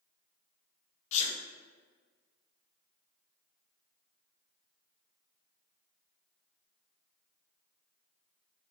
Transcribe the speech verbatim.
(no speech)